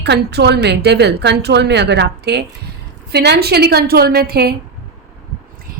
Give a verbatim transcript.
control में, devil control में अगर आप थे, फिनेंशियली कंट्रोल में थे,